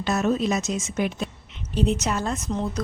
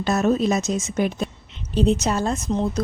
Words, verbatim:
అంటారు ఇలా చేసి పెడితే ఇది చాలా స్మూత్